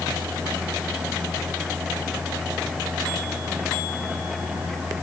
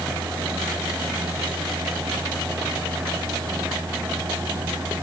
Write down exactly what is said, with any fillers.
(no speech)